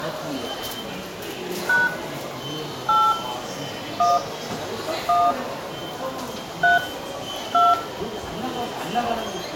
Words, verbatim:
안 나가는